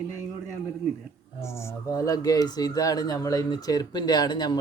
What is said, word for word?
ഇങ്ങോട്ട് ഞാൻ വരുന്നില്ല. അപ്പോൾ അല്ല ഗൈസ്, ഇതാണ് നമ്മളെ ഇന്ന് ചെരുപ്പിൻ്റെ ആണ് നമ്മൾ